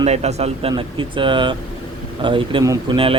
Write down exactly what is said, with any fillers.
येत असाल तर नक्कीच इकडे पुण्याला